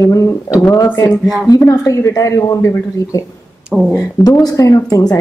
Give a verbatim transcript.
even work, and yeah. even after you retire, you won't be able to repay. Oh, those kind of things. I